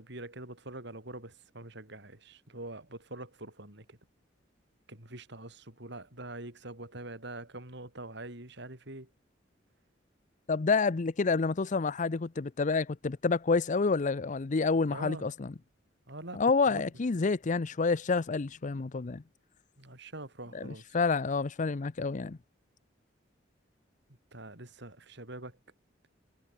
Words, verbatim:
كبيرة كده بتفرج على كورة بس ما بشجعهاش، اللي هو بتفرج فور فن كده. كان مفيش تعصب ولا ده يكسب واتابع ده كام نقطة وعايز مش عارف ايه. طب ده قبل كده، قبل ما توصل للمرحله دي كنت بتتابع كنت بتتابع كويس قوي، ولا ولا دي اول مرحله ليك اه اصلا؟ اه لا هو كنت ب- اكيد زهقت يعني شويه، الشغف قل شويه الموضوع ده يعني. الشغف راح لا مش خلاص. فارق، اه مش فارق معاك قوي يعني. انت لسه في شبابك،